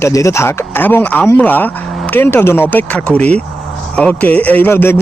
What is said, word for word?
যেতে থাক এবং আমরা ট্রেনটার জন্য অপেক্ষা করি। ওকে, এইবার দেখব